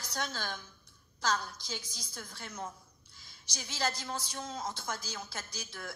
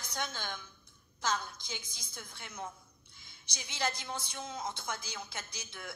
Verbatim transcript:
Personne euh, parle, qui existe vraiment. J'ai vu la dimension en trois D, en quatre D de